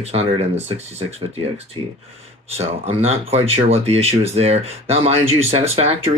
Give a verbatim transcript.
six hundred and the sixty-six fifty X T. So I'm not quite sure what the issue is there. Now, mind you, Satisfactory